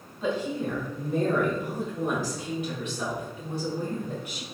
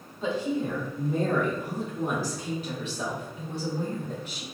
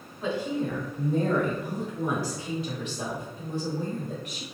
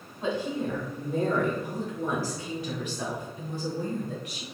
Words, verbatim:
But here, Mary all at once came to herself and was aware that she